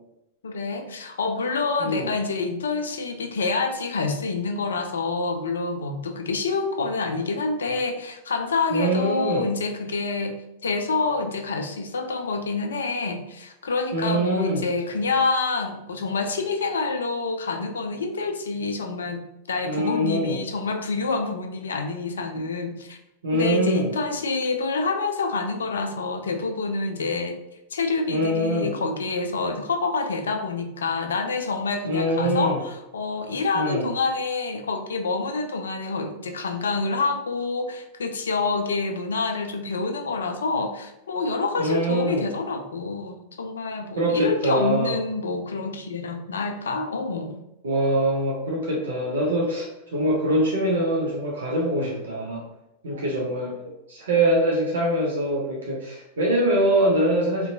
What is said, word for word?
그래. 어, 물론 내가 음, 이제 인턴십이 돼야지 갈 수 있는 거라서, 물론 뭐 또 그게 쉬운 거는 아니긴 한데, 감사하게도 음, 이제 그게 돼서 이제 갈 수 있었던 거기는 해. 그러니까 뭐 음, 이제 그냥 뭐 정말 취미생활로 가는 거는 힘들지. 정말 나의 부모님이 음, 정말 부유한 부모님이 아닌 이상은. 근데 이제 음, 인턴십을 하면서 가는 거라서 대부분은 이제 체류비들이 음, 거기에서 커버가 되다 보니까 나는 정말 그냥 가서 음, 어, 일하는 음, 동안에 거기에 머무는 동안에 거- 이제 관광을 하고 그 지역의 문화를 좀 배우는 거라서 뭐 여러 가지로 도움이 음, 되더라고. 정말 뭐 잃을 게 그렇겠다. 없는 뭐 그런 기회라고나 할까? 어. 와, 그렇겠다. 나도 정말 그런 취미는 정말 가져보고 싶다. 이렇게 정말 새해 한 달씩 살면서 그렇게, 왜냐면 나는 사실